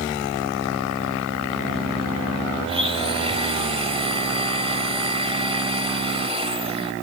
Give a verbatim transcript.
(no speech)